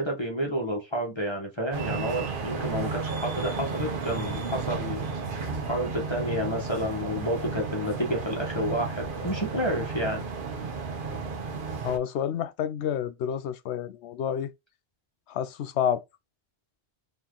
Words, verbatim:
كده بيميلوا للحرب يعني فاهم؟ يعني هو لو ما كانش الحرب دي حصلت كان حصل حرب تانية مثلا وبرضه كانت النتيجة في الآخر واحد، مش عارف يعني. هو سؤال محتاج دراسة شوية، يعني الموضوع ايه، حاسه صعب.